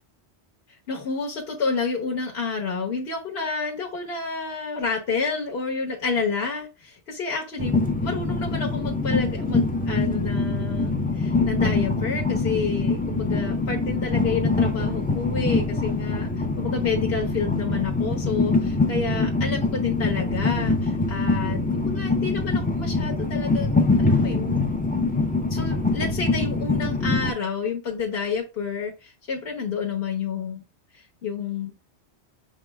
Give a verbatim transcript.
Naku, sa totoo lang yung unang araw hindi ako na hindi ako na-rattle or yung nag-alala. Kasi actually marunong naman akong magpalaga mag-ano ng ng diaper kasi kumbaga part din talaga yun ng trabaho ko, eh, kasi nga kumbaga medical field naman ako. So, kaya alam ko din talaga at kumbaga hindi naman ako masyado talagang alam mo yun? So, let's say na yung unang araw yung pagda-diaper, siyempre nandoon naman yung yung